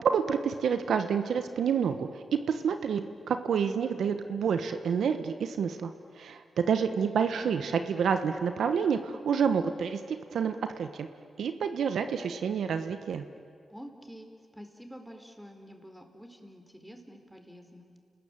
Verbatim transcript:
Попробуй протестировать каждый интерес понемногу и посмотри, какой из них дает больше энергии и смысла. Да даже небольшие шаги в разных направлениях уже могут привести к ценным открытиям и поддержать ощущение развития. Окей, спасибо большое. Мне было очень интересно и полезно.